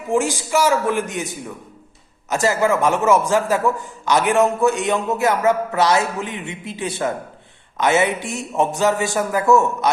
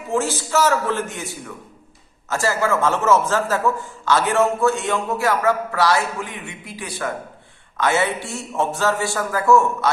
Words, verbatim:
পরিষ্কার বলে দিয়েছিল। আচ্ছা একবার ভালো করে অবজার্ভ দেখো, আগের অঙ্ক এই অঙ্ককে আমরা প্রায় বলি রিপিটেশন। আইআইটি অবজারভেশন দেখো,